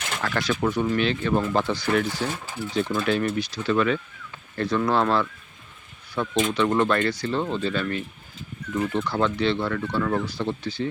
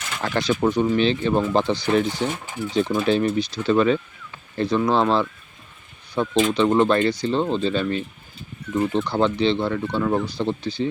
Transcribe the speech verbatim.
আকাশে প্রচুর মেঘ এবং বাতাস ছেড়ে দিছে, যে কোনো টাইমে বৃষ্টি হতে পারে। এই জন্য আমার সব কবুতরগুলো বাইরে ছিল, ওদের আমি দ্রুত খাবার দিয়ে ঘরে ঢুকানোর ব্যবস্থা করতেছি।